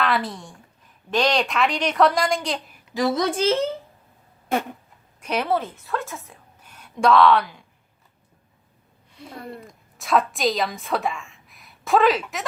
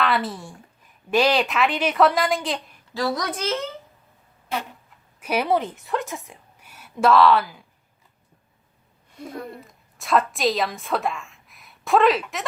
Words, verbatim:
감히 내 다리를 건너는 게 누구지? 괴물이 소리쳤어요. 넌 첫째 염소다. 풀을 뜯어